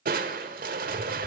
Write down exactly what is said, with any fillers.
(no speech)